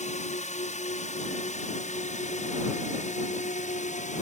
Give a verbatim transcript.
(no speech)